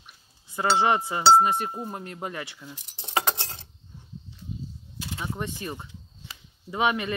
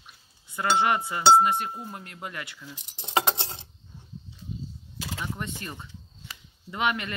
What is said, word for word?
сражаться с насекомыми и болячками. Аквасилк. два миллилитра.